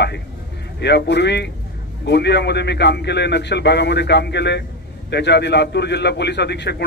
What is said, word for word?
आहे। यापूर्वी गोंदियामध्ये मी काम केलंय, नक्षल भागामध्ये काम केलंय, त्याच्या आधी लातूर जिल्हा पोलीस अधीक्षक